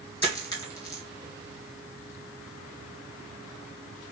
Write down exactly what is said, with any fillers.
(no speech)